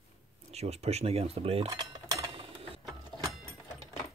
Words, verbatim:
She was pushing against the blade.